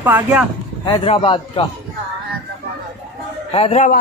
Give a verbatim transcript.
आ गया हैदराबाद का हैदराबाद